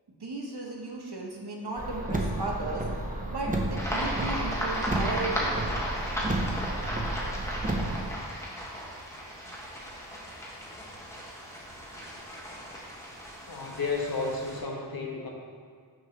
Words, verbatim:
These resolutions may not impress others, but they deeply improve our life. Uh, there's also something